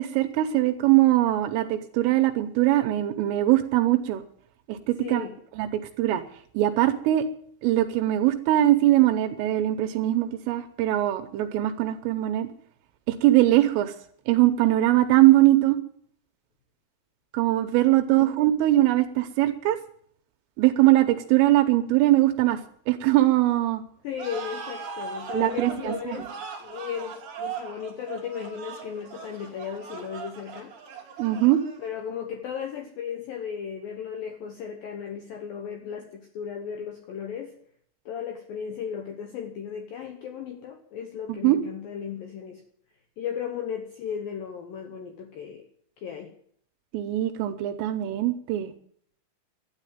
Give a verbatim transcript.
cerca se ve como la textura de la pintura, me, me gusta mucho, estética, Sí, la textura. Y aparte, lo que me gusta en sí de Monet, del impresionismo quizás, pero lo que más conozco es Monet, es que de lejos es un panorama tan bonito como verlo todo junto y una vez te acercas, ves como la textura de la pintura y me gusta más. Es como sí, exacto. la Se ve así como apreciación. que bien, o sea, bonito, no te imaginas que no está tan detallado si lo ves de cerca. Ujú. Pero como que toda esa experiencia de verlo lejos, cerca, analizarlo, ver las texturas, ver los colores, toda la experiencia y lo que te hace sentir de que, ay, qué bonito, es lo que me Ujú. encanta del impresionismo. Y yo creo que Monet sí es de lo más bonito que, que hay. Sí, completamente.